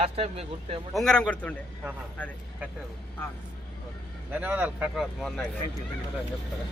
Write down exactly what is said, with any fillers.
Last time మీ గుర్తు ఏమంటే ఉంగరం గుర్తుండే అదే కట్టారు. ధన్యవాదాలు కట్టరాదు మొన్న చెప్తారా.